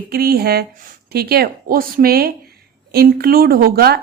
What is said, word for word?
bakery है, ठीक है, उसमें इंक्लूड होगा